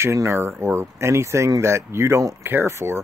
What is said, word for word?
or, or anything that you don't care for,